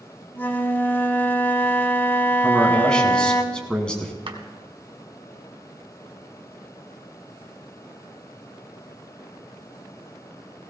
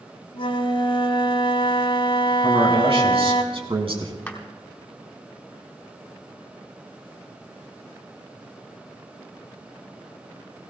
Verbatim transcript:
Our ashes springs the